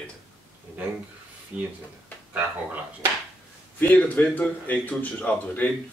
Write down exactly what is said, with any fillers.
Ik denk vierentwintig. Ga gewoon geluisterd. vierentwintig, ik toets dus antwoord in.